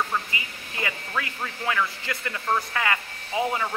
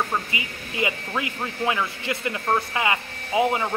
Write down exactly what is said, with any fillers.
From deep, he had three three-pointers just in the first half, all in a row.